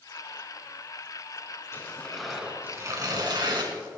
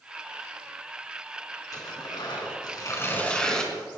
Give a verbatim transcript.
(no speech)